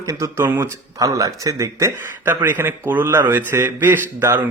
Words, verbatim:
কিন্তু তরমুজ ভালো লাগছে দেখতে। তারপর এখানে করল্লা রয়েছে, বেশ দারুণ